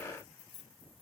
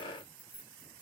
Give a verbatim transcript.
(no speech)